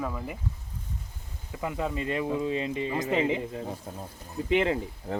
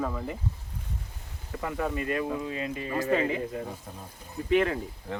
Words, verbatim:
చెప్పండి సార్, మీదే ఊరు ఏంటి? నమస్తే అండి. మీ పేరండి?